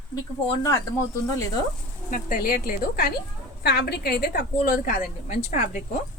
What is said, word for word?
మీకు ఫోన్లో అర్థమవుతుందో లేదో నాకు తెలియట్లేదు, కానీ ఫ్యాబ్రిక్ అయితే తక్కువలోది కాదండి, మంచి ఫ్యాబ్రిక్.